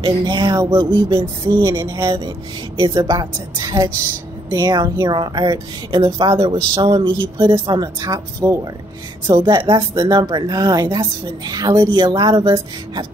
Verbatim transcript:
And now what we've been seeing in heaven is about to touch down here on earth. And the Father was showing me, he put us on the top floor. So that that's the number nine. That's finality. A lot of us have